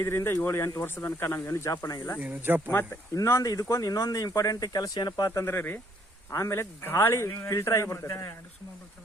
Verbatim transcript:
ಇದರಿಂದ ಏಳು ಎಂಟು ವರ್ಷ ತನಕ ನಮ್ಗೇನು ಜಾಪ್ ಅನ್ನಂಗಿಲ್ಲ. ಮತ್ತೆ ಇನ್ನೊಂದು ಇದಕ್ಕೊಂದು ಇನ್ನೊಂದು ಇಂಪಾರ್ಟೆಂಟ್ ಕೆಲಸ ಏನಪ್ಪಾ ಅಂತಂದ್ರೆ ರೀ, ಆಮೇಲೆ ಗಾಳಿ ಫಿಲ್ಟರ್ ಆಗಿ ಬರ್ತದೆ.